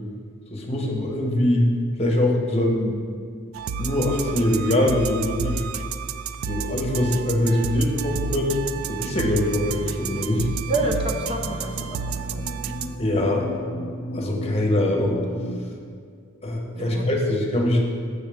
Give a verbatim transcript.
Das muss aber irgendwie vielleicht auch so nur achtjährige Jahre, so, so alles, was einem explodiert kommen wird, das ist ja glaube ich noch nicht schon, oder nicht? Ja, das glaube ich doch noch erst. Ja, also keine Ahnung. Ja, ich weiß nicht, ich glaube, ich